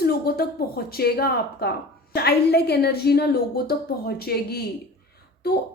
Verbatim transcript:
लोगों तक पहुंचेगा, आपका चाइल्ड लाइक एनर्जी ना लोगों तक पहुंचेगी। तो